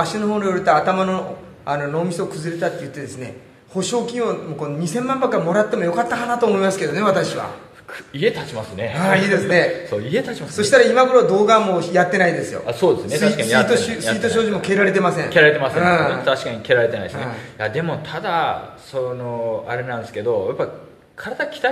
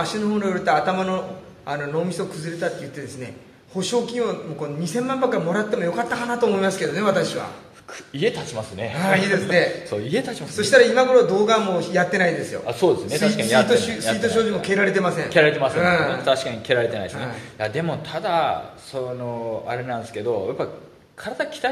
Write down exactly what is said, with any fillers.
足の骨を折れて頭のあの脳みそ崩れたって言ってですね、保証金をこのにせんまんばっかもらってもよかったかなと思いますけどね、私は。家建ちますね。ああ、いいですね。そう、家建ちます、ね。そしたら今頃動画もやってないですよ。あ、そうですね。確かにやってない。ツイート障子も蹴られてません。蹴られてません。確かに蹴られてないですね。いや、でもただそのあれなんですけど、やっぱ体鍛え